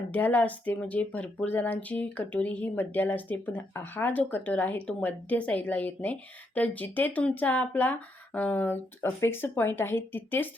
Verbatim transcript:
मध्याला असते, म्हणजे भरपूर जणांची कटोरी ही मध्याला असते, पण हा जो कटोरा आहे तो मध्य साईडला येत नाही. तर जिथे तुमचा आपला अपेक्स पॉईंट आहे तिथेच